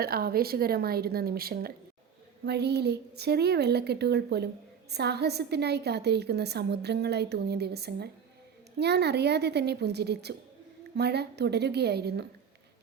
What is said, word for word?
ആവേശകരമായിരുന്ന നിമിഷങ്ങൾ. വഴിയിലെ ചെറിയ വെള്ളക്കെട്ടുകൾ പോലും സാഹസത്തിനായി കാത്തിരിക്കുന്ന സമുദ്രങ്ങളായി തോന്നിയ ദിവസങ്ങൾ. ഞാൻ അറിയാതെ തന്നെ പുഞ്ചിരിച്ചു. മഴ തുടരുകയായിരുന്നു.